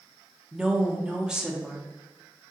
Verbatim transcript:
No, no, said Martin.